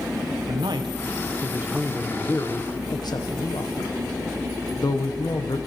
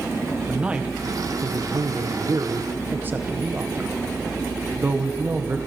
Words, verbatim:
The night is as hungry and weary, except in the autumn, though with no